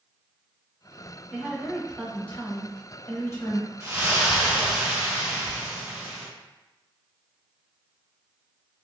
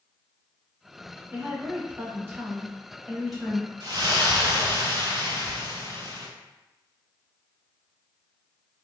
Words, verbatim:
They had a very pleasant time. I returned.